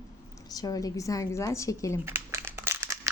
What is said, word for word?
Şöyle güzel güzel çekelim.